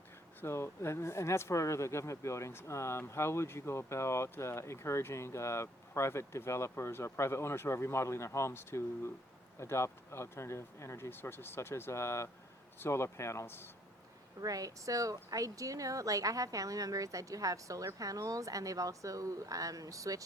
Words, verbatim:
So, and, and that's for the government buildings. Um, how would you go about uh, encouraging uh, private developers or private owners who are remodeling their homes to adopt alternative energy sources such as uh, solar panels? Right. So I do know, like I have family members that do have solar panels, and they've also um, switched